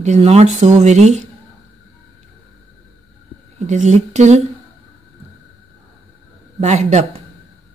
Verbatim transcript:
It is not so very, it is little bashed up.